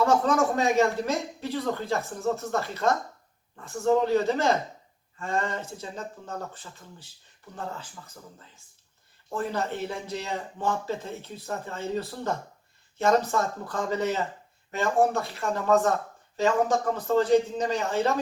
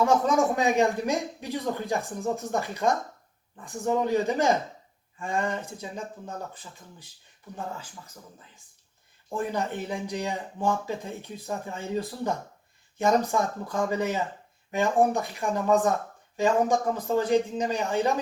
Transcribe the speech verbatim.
Ama Kur'an okumaya geldi mi bir cüz okuyacaksınız otuz dakika. Nasıl zor oluyor değil mi? Ha, işte cennet bunlarla kuşatılmış. Bunları aşmak zorundayız. Oyuna, eğlenceye, muhabbete iki üç saati ayırıyorsun da yarım saat mukabeleye veya on dakika namaza veya on dakika Mustafa Hoca'yı dinlemeye ayıramıyorsun.